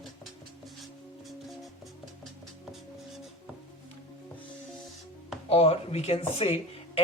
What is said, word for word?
Or we can say